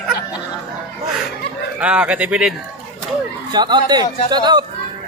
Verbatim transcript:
Ah, kay T V din. Shout out eh. Shout out.